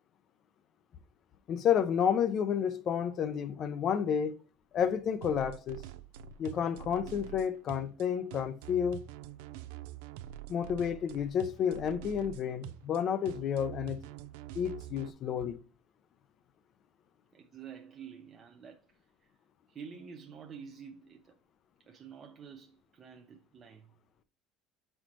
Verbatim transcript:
Instead of normal human response, and, the, and one day everything collapses. You can't concentrate, can't think, can't feel motivated, you just feel empty and drained. Burnout is real and it eats you slowly. Exactly, and that healing is not easy either. It's not a strength line.